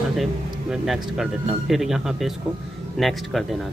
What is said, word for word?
यहाँ से मैं नेक्स्ट कर देता हूँ, फिर यहाँ पे इसको नेक्स्ट कर देना।